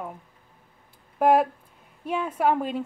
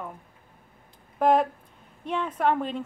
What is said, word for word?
But yeah, so I'm waiting